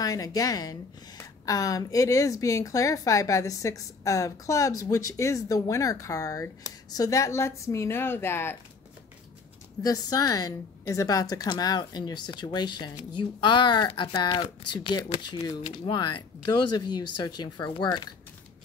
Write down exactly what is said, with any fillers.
again, um, it is being clarified by the Six of Clubs, which is the winner card. So that lets me know that the sun is about to come out in your situation. You are about to get what you want. Those of you searching for work,